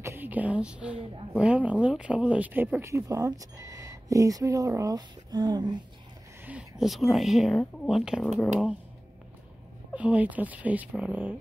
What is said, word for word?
Okay guys, we're having a little trouble. There's paper coupons. These three dollar off. Um, this one right here, one CoverGirl. Oh wait, that's face product.